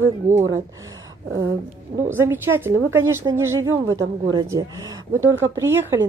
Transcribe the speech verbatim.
город. Ну, замечательно. Мы, конечно, не живем в этом городе. Мы только приехали